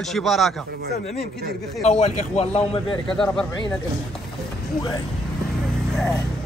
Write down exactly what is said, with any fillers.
شي بركه. سامع مين كيدير بخير. اول اخوه اللهم بارك هذا راه ب أربعين الف.